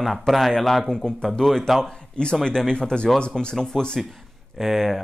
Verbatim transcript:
na praia lá com o computador e tal. Isso é uma ideia meio fantasiosa, como se não fosse... É,